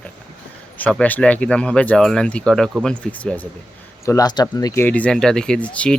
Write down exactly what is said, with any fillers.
টাকা। শপে আসলে একই দাম হবে, যা অনলাইন থেকে অর্ডার করবেন ফিক্সড প্রাইস হবে। তো লাস্ট আপনাদেরকে এই ডিজাইনটা দেখিয়ে দিচ্ছি।